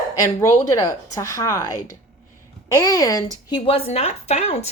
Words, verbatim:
and rolled it up to hide. And he was not found